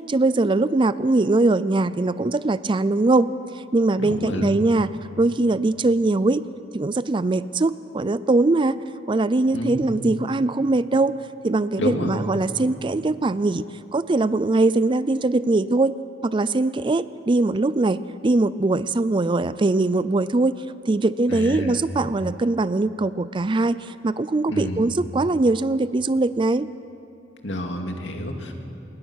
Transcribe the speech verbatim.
Chứ bây giờ là lúc nào cũng nghỉ ngơi ở nhà thì nó cũng rất là chán, đúng không? Nhưng mà bên Đúng cạnh đấy rồi. nha, đôi khi là đi chơi nhiều ấy, thì cũng rất là mệt sức, gọi là, tốn mà, gọi là, đi như thế Ừm, làm gì có ai mà không mệt đâu. Thì bằng cái việc đúng mà, gọi rồi. là, xen kẽ những cái khoảng nghỉ, có thể là một ngày dành ra riêng cho việc nghỉ thôi, hoặc là xen kẽ đi một lúc này, đi một buổi xong rồi, gọi là, về nghỉ một buổi thôi. Thì việc như đấy ấy, nó giúp À, bạn, gọi là, cân bằng cái nhu cầu của cả hai, mà cũng không có bị tốn sức ừm, quá là nhiều trong cái việc đi du lịch này. rồi, mình hiểu.